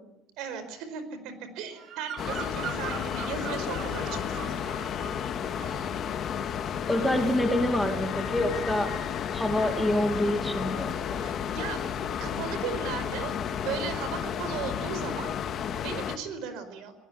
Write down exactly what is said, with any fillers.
Evet. Sen yazı ve sohbet açıyorsun. Özel bir nedeni var mı peki, yoksa hava iyi olduğu için mi? Ya kapalı günlerde böyle hava kapalı olduğu zaman benim içim daralıyor.